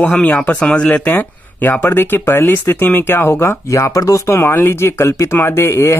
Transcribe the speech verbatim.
तो हम यहाँ पर समझ लेते हैं। यहाँ पर देखिए पहली स्थिति में क्या होगा, यहाँ पर दोस्तों मान लीजिए कल्पित माध्य ए